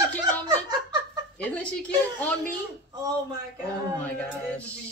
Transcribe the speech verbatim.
Cute on me? Isn't she cute on me? Oh my god. Oh my gosh.